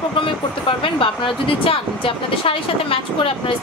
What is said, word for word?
প্রোগ্রামে করতে পারবেন বা আপনারা যদি চান যে আপনাদের শাড়ির সাথে ম্যাচ করে আপনারা